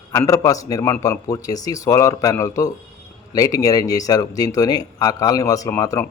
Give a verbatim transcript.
Under pass నిర్మాణ పనులు పూర్తి చేసి సోలార్ ప్యానెల్తో లైటింగ్ అరేంజ్ చేశారు. దీంతోనే ఆ కాలనీ వాసులు మాత్రం